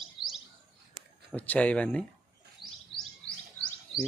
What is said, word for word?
వచ్చాయి ఇవన్నీ.